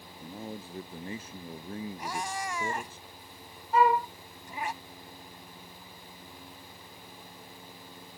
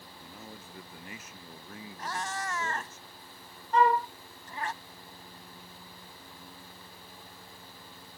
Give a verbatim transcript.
The knowledge that the nation will ring with its plaudits.